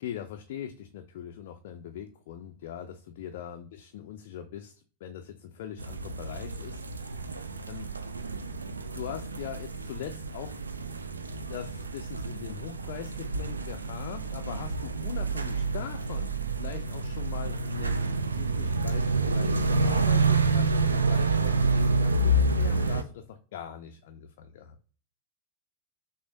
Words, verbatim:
Okay, da verstehe ich dich natürlich und auch deinen Beweggrund, ja, dass du dir da ein bisschen unsicher bist, wenn das jetzt ein völlig anderer Bereich ist. Ähm, Du hast ja jetzt zuletzt auch das Business in dem Hochpreissegment gehabt, aber hast du unabhängig davon vielleicht auch schon mal in dem Niedrigpreisbereich gearbeitet? Also vielleicht auch in dem Gastronomie, oder hast du das noch gar nicht angefangen gehabt?